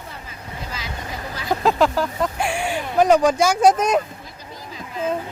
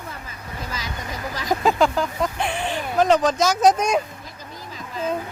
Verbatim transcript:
มันระบบจักซะสิ